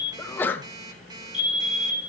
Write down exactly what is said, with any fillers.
(no speech)